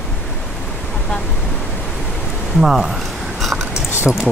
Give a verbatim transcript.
まあ首都高